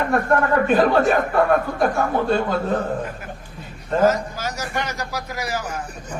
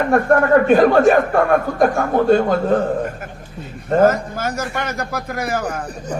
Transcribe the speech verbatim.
नसताना का जेलमध्ये असताना सुद्धा काम होतंय माझं. मांजर पाण्याचं पत्र यावा